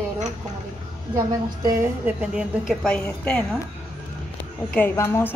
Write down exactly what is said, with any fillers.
Pero como llamen ustedes dependiendo en qué país esté, ¿no? Ok, vamos